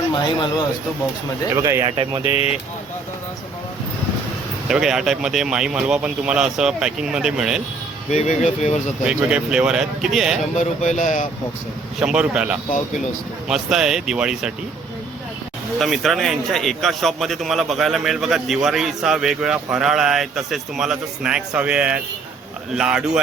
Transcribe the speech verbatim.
माही मालवा असतो बॉक्समध्ये. हे बघा या टाईपमध्ये, हे बघा या टाईपमध्ये माही मालवा पण तुम्हाला असं पॅकिंगमध्ये मिळेल. वेगवेगळे फ्लेवर्स असतात, वेगवेगळे फ्लेवर आहेत. किती आहे? शंभर रुपयाला बॉक्स आहे. शंभर रुपयाला पाव किलो असतो. मस्त आहे दिवाळीसाठी. तर मित्रांनो यांच्या एका शॉपमध्ये तुम्हाला बघायला मिळेल बघा दिवाळीचा वेगवेगळा फराळ आहे, तसेच तुम्हाला जर स्नॅक्स हवे आहेत, लाडू आहे.